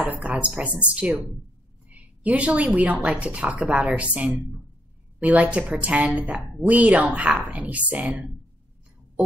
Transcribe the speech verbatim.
out of God's presence too. Usually we don't like to talk about our sin. We like to pretend that we don't have any sin,